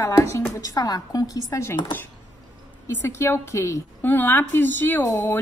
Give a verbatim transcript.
embalagem, vou te falar, conquista a gente. Isso aqui é o quê? Um lápis de olho.